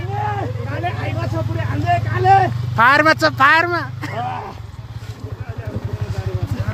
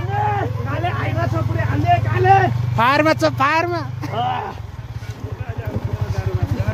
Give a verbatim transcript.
फायरमा छ फायरमा